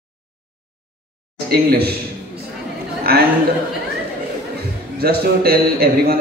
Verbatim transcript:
English. And just to tell everyone